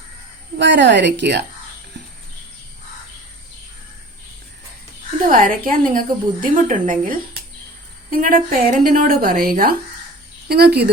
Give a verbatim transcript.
വര വരയ്ക്കുക. ഇത് വരയ്ക്കാൻ നിങ്ങൾക്ക് ബുദ്ധിമുട്ടുണ്ടെങ്കിൽ നിങ്ങളുടെ പേരന്റിനോട് പറയുക. നിങ്ങൾക്ക് ഇത്